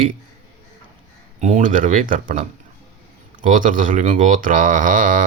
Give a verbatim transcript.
மூணு தடவை தர்ப்பணம். கோத்திரத்தை சொல்லிக்கோங்க. கோத்ராஹா